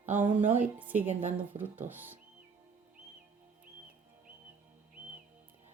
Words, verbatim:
aún hoy siguen dando frutos.